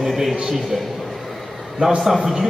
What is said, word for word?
那边气氛，然后上飞机。